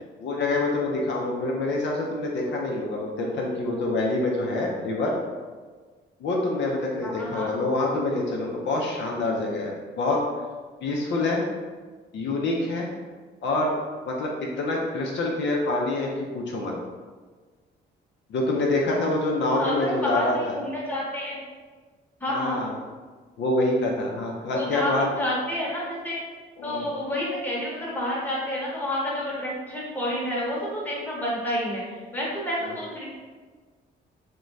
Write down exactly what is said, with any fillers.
वो जगह मैं तुम्हें दिखाऊंगा। मेरे मेरे हिसाब से तुमने देखा नहीं होगा विंध्यचल की वो जो वैली में जो है रिवर, वो तुमने अभी तक नहीं हाँ देखा होगा। हाँ। मैं वहां तुम्हें ले चलूंगा। बहुत शानदार जगह है, बहुत पीसफुल है, यूनिक है, और मतलब इतना क्रिस्टल क्लियर पानी है कि पूछो मत। जो तुमने देखा था वो जो नाव में हाँ मैं मतलब जो जा बाहर रहा से था। घूमना चाहते हैं। हाँ हाँ। हाँ, वो वही का था। हाँ तो क्या जहाँ तुम बात। जानते हैं ना जैसे, हम्म, तो वही तो कह रही हूँ, अगर बाहर जाते हैं ना तो वहाँ का जो अट्रैक्शन पॉइंट है वो सब तो देखना बनता ही है। वैसे तो मैं तो सोच रही